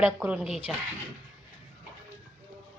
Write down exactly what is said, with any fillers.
कडक करून घ्यायच्या.